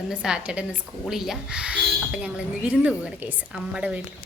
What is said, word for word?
ഇന്ന് സാറ്റർഡേ ഇന്ന് സ്കൂളില്ല. അപ്പം ഞങ്ങൾ ഇന്ന് വിരുന്ന് പോവുകയാണ് കേസ് അമ്മയുടെ വീട്ടിൽ.